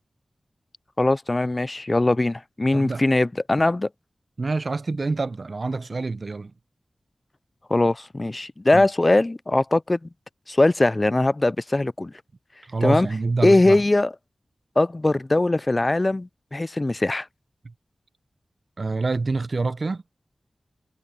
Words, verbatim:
خلاص تمام ماشي، يلا بينا. مين ابدأ. فينا يبدأ؟ انا أبدأ. ماشي، عايز تبدأ انت ابدأ، لو عندك سؤال ابدأ يلا. خلاص ماشي، ده مم. سؤال اعتقد سؤال سهل، انا هبدأ بالسهل كله. خلاص تمام. يعني نبدأ ايه بالسؤال. هي اكبر دولة في العالم بحيث المساحة؟ آه لا، اديني اختيارات كده.